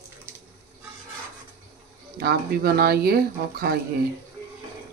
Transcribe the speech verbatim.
आप भी बनाइए और खाइए।